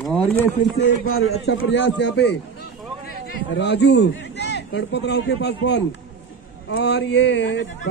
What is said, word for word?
और ये फिर से एक बार अच्छा प्रयास यहाँ पे राजू गणपत राव के पास बॉल और ये